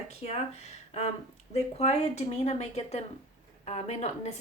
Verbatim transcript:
here. Um, their quiet demeanor may get them, uh, may not necessarily